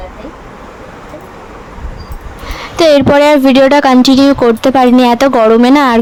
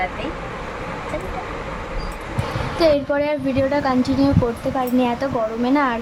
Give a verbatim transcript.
তো এরপরে আর ভিডিওটা কন্টিনিউ করতে পারিনি, এত গরমে না আর